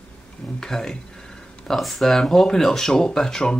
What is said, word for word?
Okay, that's there. I'm hoping it'll show up better on